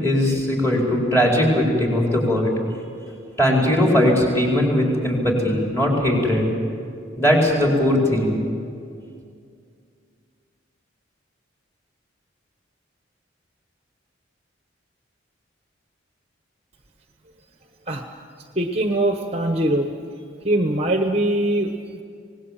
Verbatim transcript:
is equal to tragic victim of the world. Tanjiro fights demon with empathy, not hatred. That's the core theme. Ah, speaking of Tanjiro, he might be